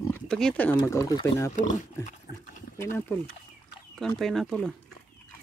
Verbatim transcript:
Pakita nga mag-ortog pineapple. Ah, ah, pineapple. Kan pineapple. Ah.